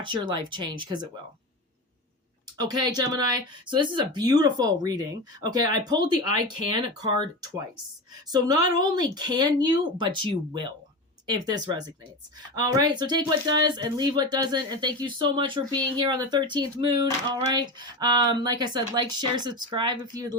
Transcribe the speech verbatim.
watch your life change, because it will. Okay, Gemini, so this is a beautiful reading. Okay, I pulled the I can card twice. So not only can you, but you will, if this resonates. All right, so take what does and leave what doesn't. And thank you so much for being here on the thirteenth moon. All right, um, like I said, like, share, subscribe if you'd like.